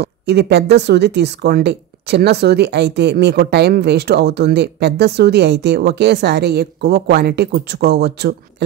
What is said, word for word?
ఇది పెద్ద సూది తీసుకోండి. చిన్న సూది అయితే మీకు టైం వేస్ట్ అవుతుంది. పెద్ద సూది అయితే ఒకేసారి ఎక్కువ క్వాంటిటీ కుచ్చుకోవచ్చు.